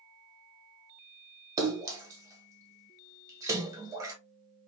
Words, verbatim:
(no speech)